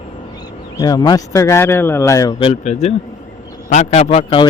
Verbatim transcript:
એ મસ્ત કારેલા લાવ્યો પેલપેજ પાકા પાકા